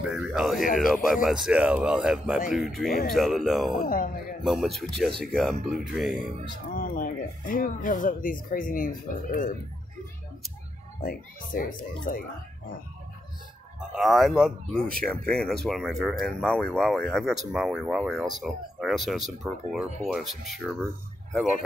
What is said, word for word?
Baby, I'll hit it all by myself. I'll have my blue dreams all alone. Oh my God. Moments with Jessica and Blue Dreams. Oh my God. Who comes up with these crazy names for herb? Like, seriously, it's like... Oh. I love blue champagne. That's one of my favorite. And Maui Wowie. I've got some Maui Wowie also. I also have some purple Urkel. I have some sherbet. I have all kinds